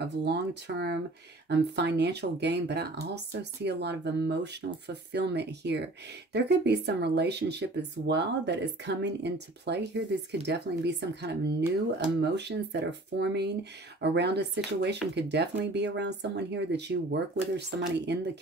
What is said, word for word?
of long-term um, financial gain, but I also see a lot of emotional fulfillment here. There could be some relationship as well that is coming into play here. This could definitely be some kind of new emotions that are forming around a situation. Could definitely be around someone here that you work with or somebody in the